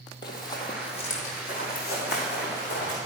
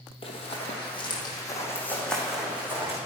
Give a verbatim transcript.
(no speech)